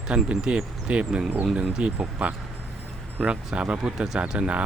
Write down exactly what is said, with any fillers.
ท่านเป็นเทพเทพหนึ่งองค์หนึ่งที่ปกปักรักษาพระพุทธศาสนา